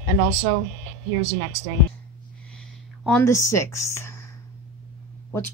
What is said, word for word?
And also, here's the next thing. On the sixth,